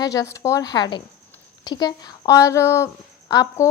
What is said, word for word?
है just for heading, ठीक है। और आपको